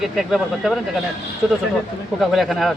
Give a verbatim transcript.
tag ব্যবহার করতে পারেন, যেখানে ছোটো ছোটো পোকাগুলো এখানে